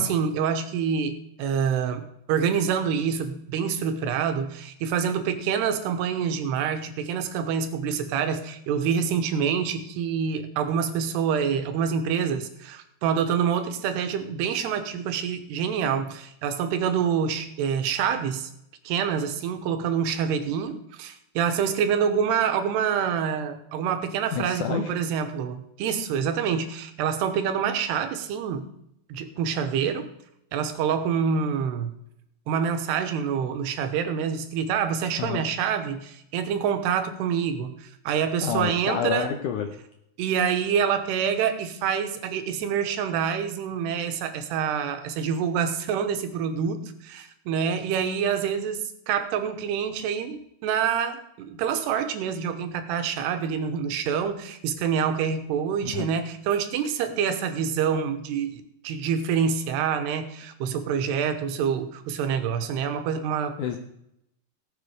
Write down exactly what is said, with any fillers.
Assim, eu acho que, hã, organizando isso bem estruturado e fazendo pequenas campanhas de marketing, pequenas campanhas publicitárias, eu vi recentemente que algumas pessoas, algumas empresas estão adotando uma outra estratégia bem chamativa que eu achei genial. Elas estão pegando eh, chaves pequenas, assim, colocando um chaveirinho e elas estão escrevendo alguma, alguma, alguma pequena frase, como por Mensagem? exemplo, isso, exatamente. Elas estão pegando uma chave, assim, de- com chaveiro, elas colocam um- uma mensagem no, no chaveiro mesmo, escrita, ah, você achou a minha Aham. chave? Entra em contato comigo. Aí a pessoa Ah, entra caraca, velho. e aí ela pega e faz a- esse merchandising, né, essa, essa, essa divulgação desse produto, né? E aí às vezes capta algum cliente aí na pela sorte mesmo de alguém catar a chave ali no, no chão, escanear o Q R Code, Aham. né? Então a gente tem que sa- ter essa visão de, de diferenciar, né, o seu projeto, o seu, o seu negócio, né? É uma coisa, uma Ex-